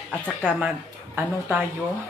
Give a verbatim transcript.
At saka mag ano tayo,